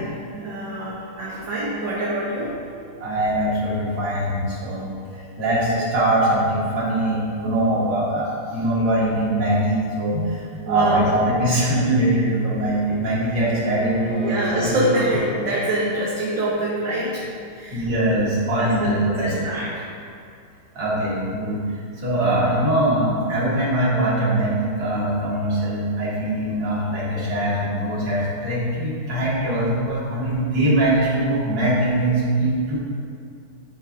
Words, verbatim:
Uh, I'm fine. What about you? I am absolutely fine. So let's start something funny. You know, uh, you know, you are eating Maggie. So uh, my Wow. topic is related to the Maggie. Maggie gets added to Yeah, so that's an interesting topic, right? yes, Yeah, so finally. let's Right. start. Okay, good. So uh, you know, every time I watch a Maggie uh, commercial, I feel uh, like the chef in those ads. They actually tried chaos because only they managed to make Maggie drinks feel too